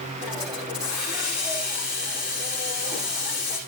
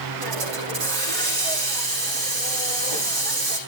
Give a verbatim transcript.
(no speech)